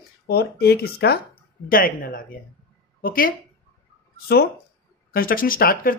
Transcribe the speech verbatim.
और एक इसका डायगोनल आ गया है। ओके, सो कंस्ट्रक्शन स्टार्ट करते